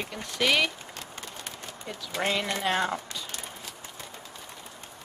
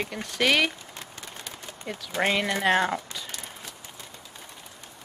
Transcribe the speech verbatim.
You can see it's raining out.